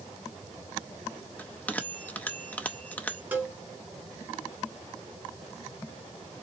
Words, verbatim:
(no speech)